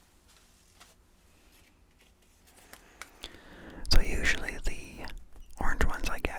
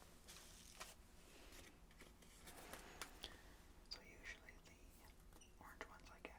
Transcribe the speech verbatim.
So usually the orange ones I get